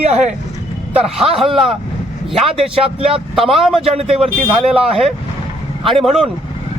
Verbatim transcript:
आहे तर हा हल्ला या देशातल्या तमाम जनतेवरती झालेला आहे आणि म्हणून